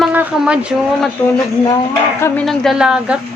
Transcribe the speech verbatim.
Mga kamadyo, matulog na kami ng dalaga.